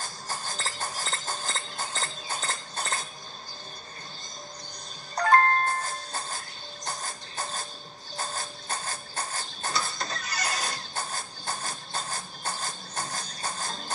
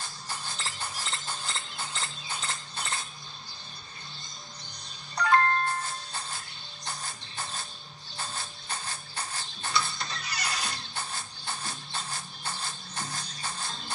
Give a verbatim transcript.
(no speech)